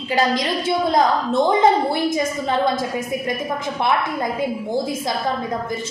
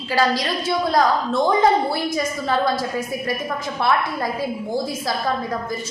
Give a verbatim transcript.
ఇక్కడ నిరుద్యోగుల నోళ్లను మూయించేస్తున్నారు అని చెప్పేసి ప్రతిపక్ష పార్టీలు అయితే మోదీ సర్కార్ మీద విరుచు